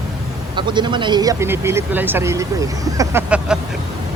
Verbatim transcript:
Ako din naman nahihiya, pinipilit ko lang yung sarili ko eh.